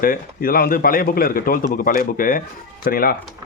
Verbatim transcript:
இதெல்லாம் வந்து பழைய புக்கில் இருக்குது, டுவெல்த்து புக்கு பழைய புக்கு சரிங்களா.